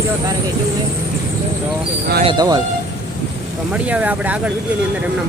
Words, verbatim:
જો તારે કઈ જોવું છે તો હા હે ધવલ તો મળીએ હવે આપણે આગળ વિડીયોની અંદર એમના